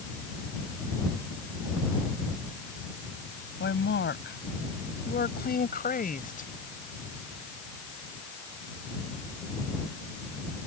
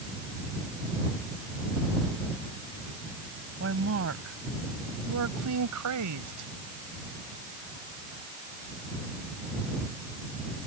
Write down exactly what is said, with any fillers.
Why, Mark, you are clean crazed.